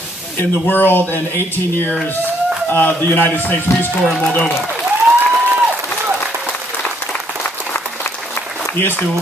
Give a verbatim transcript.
in the world and eighteen years of the United States Peace Corps in Moldova. Y este